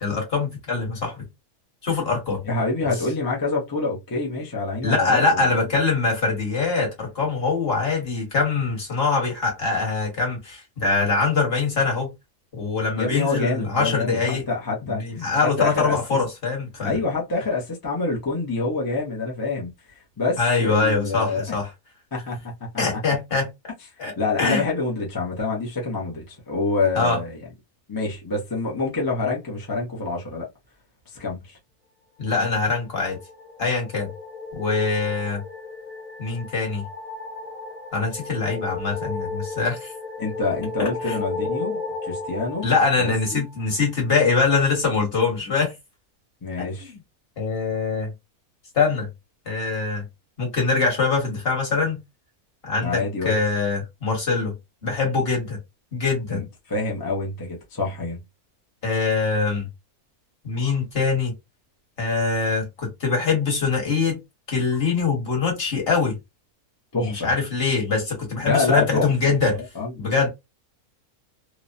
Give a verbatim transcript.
الارقام بتتكلم يا صاحبي. شوف الارقام يا حبيبي هتقول بس. لي معاه كذا بطولة، اوكي ماشي، على عيني وعلى لا لا، انا راسي. بتكلم فرديات، ارقام هو عادي، كم صناعه بيحققها، كم. ده ده عنده اربعين سنه اهو، ولما يا ابني هو بينزل جامد، هو 10 جامد، حتى دقايق حتى بيحقق له حتى ثلاث اخر اربع فرص، اسيست. فاهم؟ ف ايوه حتى اخر اسيست عمل الكوندي، هو جامد انا فاهم. بس ايوه ايوه، ال صح صح. لا لا، انا بحب مودريتش عامة، انا ما عنديش مشاكل مع مودريتش هو اه يعني. ماشي، بس م- ممكن لو هرانك مش هرانكه في العشرة، لا. بس كمل. لا، انا هرانكو عادي ايا كان. ومين تاني؟ انا نسيت اللعيبه عامه يعني بس. انت انت قلت رونالدينيو، كريستيانو، لا، انا أنا ميسي. نسيت نسيت الباقي بقى اللي انا لسه ما قلتهمش بقى. ماشي. آه، استنى. آه، ممكن نرجع شويه بقى في الدفاع مثلا. عادي عندك ودي. آه مارسيلو، بحبه جدا جدا. انت فاهم او انت كده صح يعني. آه، مين تاني؟ آه، كنت بحب ثنائيه كليني وبونوتشي قوي. مش تحفة. عارف ليه، بس كنت بحب لا الثنائيه لا بتاعتهم تحفة، جدا. اه اه. بجد.